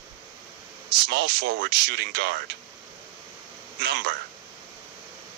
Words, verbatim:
Small forward shooting guard. Number